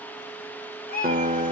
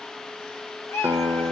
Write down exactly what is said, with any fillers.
(no speech)